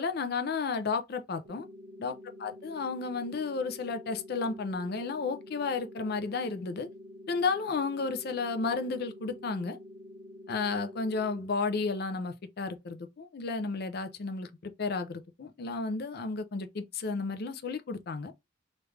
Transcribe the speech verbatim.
நாங்க ஆனா டாக்டர பார்த்தோம். டாக்டர பார்த்து அவங்க வந்து ஒரு சில டெஸ்ட் எல்லாம் பண்ணாங்க. எல்லாம் ஓகேவா இருக்கிற மாரி தான் இருந்தது. இருந்தாலும் அவங்க ஒரு சில மருந்துகள் குடுத்தாங்க. அ கொஞ்சம் பாடி எல்லாம் நம்ம ஃபிட்டா இருக்கிறதுக்கும், இல்ல நம்மள ஏதாச்சும் நம்மளுக்கு பிரிப்பேர் ஆகுறதுக்கும், எல்லாம் வந்து அவங்க கொஞ்சம் டிப்ஸ் அந்த மாரிலாம் சொல்லிக் குடுத்தாங்க.